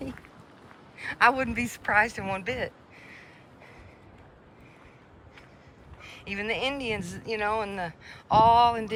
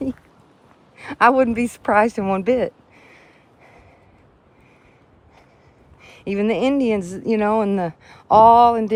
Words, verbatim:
I wouldn't be surprised in one bit. Even the Indians, you know, and the all indigenous